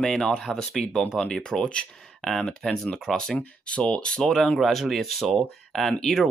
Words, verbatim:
may not have a speed bump on the approach. Um, it depends on the crossing. So slow down gradually if so. Um, either